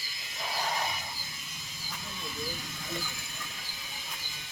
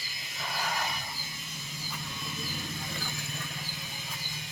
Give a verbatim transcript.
(no speech)